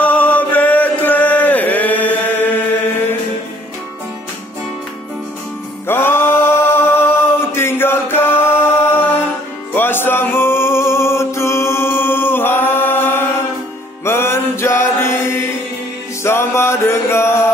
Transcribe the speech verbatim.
Kau tinggalkan kuasa-Mu Tuhan menjadi sama dengan